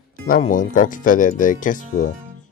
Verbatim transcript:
Namun, kalau kita lihat dari cash flow,